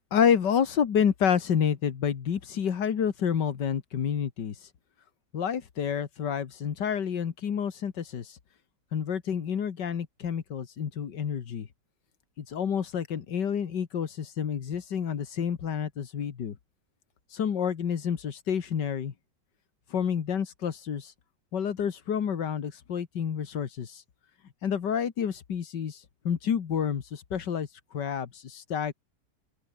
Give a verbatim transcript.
I've also been fascinated by deep sea hydrothermal vent communities. Life there thrives entirely on chemosynthesis, converting inorganic chemicals into energy. It's almost like an alien ecosystem existing on the same planet as we do. Some organisms are stationary, forming dense clusters, while others roam around exploiting resources. And the variety of species, from tube worms to specialized crabs, is staggering.